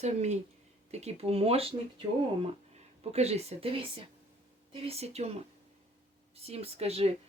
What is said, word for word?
Це мій такий помощник Тьома. Покажися, дивися. Дивися, Тьома. Всім скажи